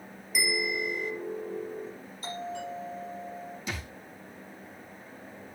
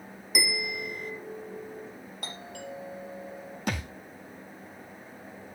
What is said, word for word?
(no speech)